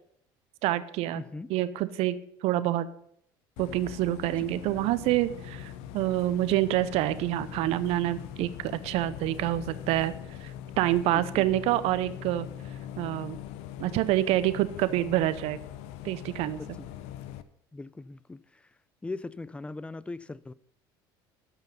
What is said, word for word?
Start किया हुँ, हुँ। कि खुद से थोड़ा बहुत कुकिंग शुरू करेंगे। तो वहाँ से अ, मुझे इंटरेस्ट आया कि हाँ, खाना बनाना एक अच्छा तरीका हो सकता है टाइम पास करने का और एक अ, अच्छा तरीका है कि खुद का पेट भरा जाए टेस्टी खाने से। सच्ची। बिल्कुल, बिल्कुल। ये सच में खाना बनाना तो एक